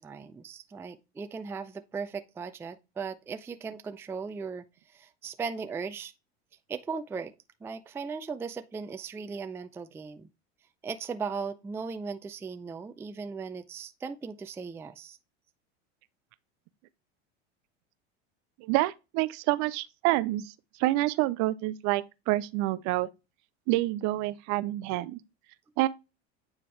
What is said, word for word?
times. Like you can have the perfect budget, but if you can't control your spending urge, it won't work. Like financial discipline is really a mental game. It's about knowing when to say no, even when it's tempting to say yes. That makes so much sense. Financial growth is like personal growth. They go hand in hand.